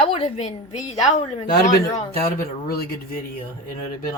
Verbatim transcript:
That would have been that would have been, been wrong. That would have been a really good video, and it would have been